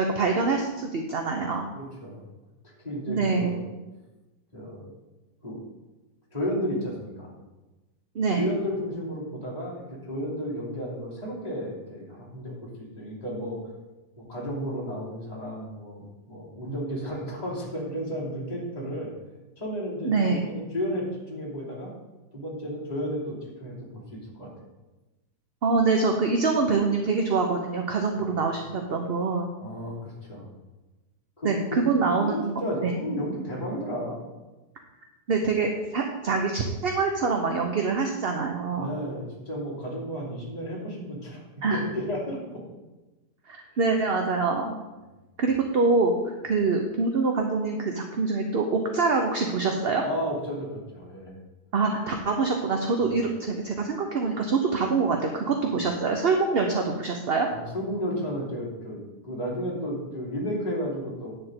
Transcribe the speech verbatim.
저희가 발견할 수도 있잖아요. 그렇죠. 특히 인제 그 네. 저 그 조연들 있지 않습니까? 네. 주연들 중심으로 보다가 이렇게 조연들 연기하는 걸 새롭게 이렇게 여러 군데 볼 수 있어요. 그러니까 뭐 뭐 가족으로 나온 사람 뭐 뭐 운전기사로 나온 사람 이런 사람들 캐릭터를 처음에는 인제 네. 주연에 집중해 보이다가 두 번째는 조연에도 집중해서 볼 수 있을 것 같아요. 어 네. 저 그 이정훈 배우님 되게 좋아하거든요, 가족부로 나오셨던 분. 아 그렇죠. 네. 그분 그분 나오는 어 진짜 네. 그분 연기 대박이더라. 네. 되게 사 자기 실생활처럼 막 연기를 하시잖아요. 네. 진짜 뭐 가족부 한 이십 년 해 보신 분처럼 연기를 하더라고. 네네. 맞아요. 그리고 또 그 봉준호 감독님 그 작품 중에 또 옥자라고 혹시 보셨어요? 아 옥자도 봤죠. 예. 아 다 보셨구나. 저도 이렇 제 제가 생각해 보니까 저도 다 본 것 같아요. 그것도 보셨어요? 설국열차도 보셨어요? 아 설국열차는 제가 저 그 나중에 또 저 리메이크 해 가지고 또